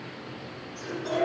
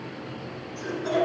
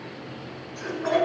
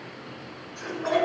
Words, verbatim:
(no speech)